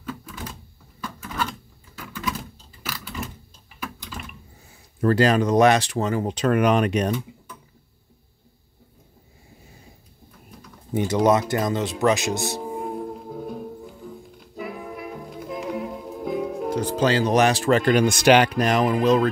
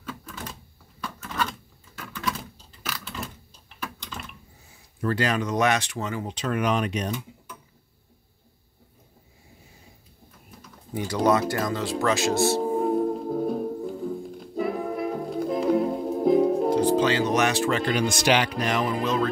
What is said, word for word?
We're down to the last one, and we'll turn it on again. Need to lock down those brushes. So it's playing the last record in the stack now, and we'll